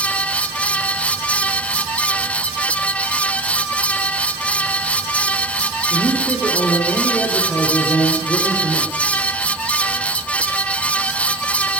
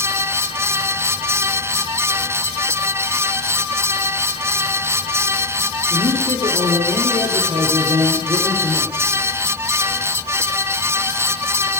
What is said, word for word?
The newspaper owner and the advertiser then were intimate.